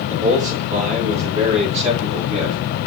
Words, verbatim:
The whole supply was a very acceptable gift.